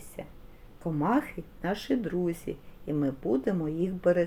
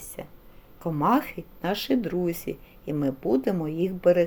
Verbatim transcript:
Комахи – наші друзі, і ми будемо їх берегти.